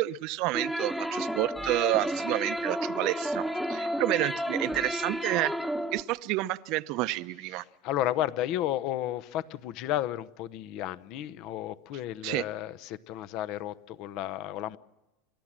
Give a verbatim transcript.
in questo momento faccio sport assiduamente, faccio palestra. Però mi è interessante che sport di combattimento facevi prima. Allora, guarda, io ho fatto pugilato per un po' di anni, ho pure il sì. setto nasale rotto con la, con la